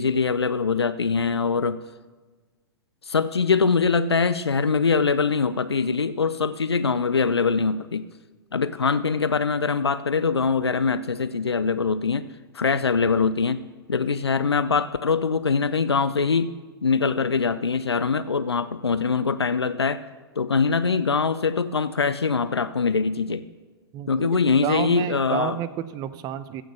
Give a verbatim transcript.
Easily available हो जाती हैं और सब चीज़ें तो मुझे लगता है शहर में भी अवेलेबल नहीं हो पाती ईज़िली और सब चीज़ें गाँव में भी अवेलेबल नहीं हो पाती। अभी खान-पीन के बारे में अगर हम बात करें तो गाँव वगैरह में अच्छे से चीज़ें अवेलेबल होती हैं, फ्रेश अवेलेबल होती हैं। जबकि शहर में आप बात करो तो वो कहीं न कहीं गाँव से ही निकल कर के जाती हैं शहरों में और वहाँ पर पहुँचने में उनको टाइम लगता है। तो कहीं न कहीं गाँव से तो कम फ्रेश ही वहाँ पर आपको मिलेगी चीज़ें। हुँ, क्योंकि वो लेकिन यहीं से गाँव ही में गाँव अ में कुछ नुकसान भी